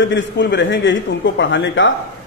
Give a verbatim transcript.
दिन स्कूल में रहेंगे ही तो उनको पढ़ाने का